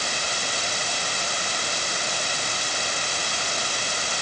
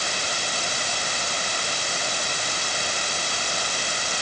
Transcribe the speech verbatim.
(no speech)